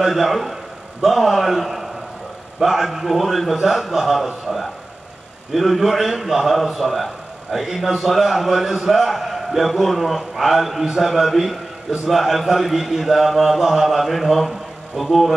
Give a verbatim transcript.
ظهر بعد ظهور الفساد ظهر الصلاح، برجوعهم ظهر الصلاح، أي إن الصلاح والإصلاح يكون بسبب إصلاح الخلق إذا ما ظهر منهم حضور